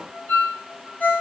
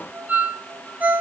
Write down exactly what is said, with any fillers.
(no speech)